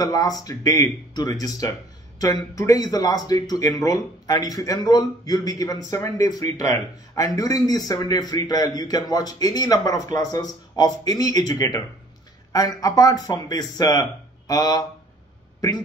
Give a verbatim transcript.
the last day to register. Today is the last date to enroll, and if you enroll, you'll be given seven day free trial. And during this seven day free trial, you can watch any number of classes of any educator. And apart from this, uh, uh, print